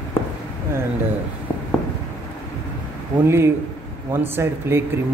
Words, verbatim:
and uh, only one side flake remove.